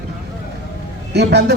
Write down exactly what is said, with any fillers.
ఈ పెద్ద